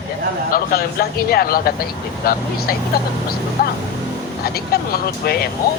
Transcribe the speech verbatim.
Lalu kalian bilang ini adalah data iklim, tapi saya tidak tentu sebentar. Tadi kan menurut W M O